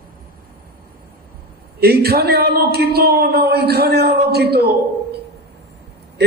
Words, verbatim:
এইখানে আলোকিত না ওইখানে আলোকিত,